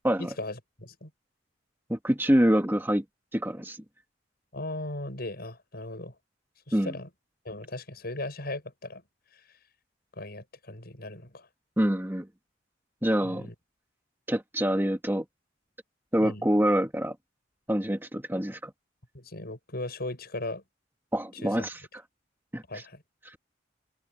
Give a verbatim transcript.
はいはい。いつから始めたんですか？僕、中学入ってからですね。ああ、で、あ、なるほど。そしたら、うん。でも確かにそれで足速かったら、外野って感じになるのか。うんうん。じゃあ、うん。キャッチャーで言うと、小うん。学校ぐらいから始めてたって感じですか？ですね。僕は小いちからあ、中さんまじっすか。はいはい。